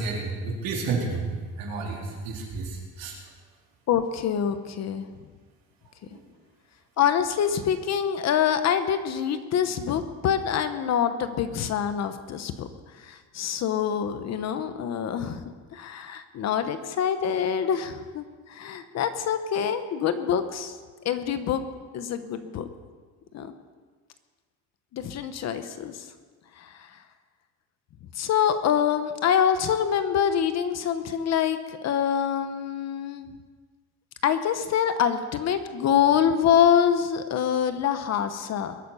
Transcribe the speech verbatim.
Very. Please continue. I'm all ears. Please, please. Okay, okay, okay. Honestly speaking, uh, I did read this book, but I'm not a big fan of this book. So, you know, uh, not excited. That's okay. Good books. Every book is a good book. You know, different choices. So, um, I also remember reading something like, um, I guess their ultimate goal was uh, Lhasa.